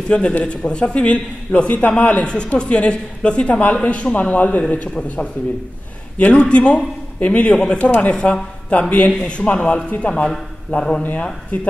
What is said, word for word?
del Derecho Procesal Civil, lo cita mal en sus cuestiones, lo cita mal en su Manual de Derecho Procesal Civil. Y el último, Emilio Gómez Orbaneja, también en su manual cita mal la errónea, cita